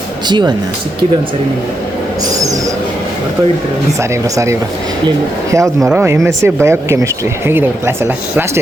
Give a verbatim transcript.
ಜೀವನ ಸಿಕ್ಕಿದೆ ಒಂದು ಸರಿ ನೀವು ಮರ್ತೋಗಿರ್ತೀರ. ಸಾರಿ ಬ್ರೋ ಸಾರಿ ಬ್ರೋ. ಯಾವ್ದು ಮಾರೋ ಎಮ್ ಎಸ್ ಸಿ ಬಯೋಕೆಮಿಸ್ಟ್ರಿ. ಹೇಗಿದೆ ಅವ್ರ ಕ್ಲಾಸ್ ಎಲ್ಲ? ಲಾಸ್ಟ್